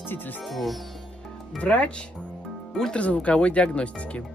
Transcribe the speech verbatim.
Врач ультразвуковой диагностики.